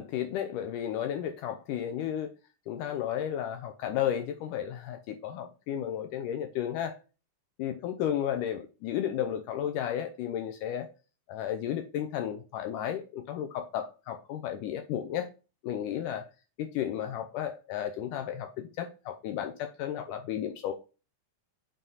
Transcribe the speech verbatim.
thiết đấy, bởi vì nói đến việc học thì như chúng ta nói là học cả đời chứ không phải là chỉ có học khi mà ngồi trên ghế nhà trường ha. Thì thông thường là để giữ được động lực học lâu dài ấy, thì mình sẽ à, giữ được tinh thần thoải mái trong lúc học tập, học không phải bị ép buộc nhé. Mình nghĩ là cái chuyện mà học á, à, chúng ta phải học thực chất, học vì bản chất hơn học là vì điểm số.